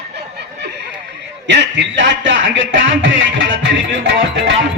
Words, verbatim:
ஏன் தில்லாட்ட அங்கிட்டாங்க திரும்பி போட்டு